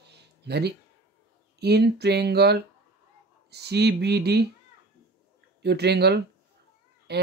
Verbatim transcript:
That is in triangle C B D, your triangle